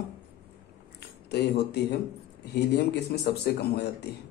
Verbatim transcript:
तो ये होती है हीलियम की इसमें सबसे कम हो जाती है।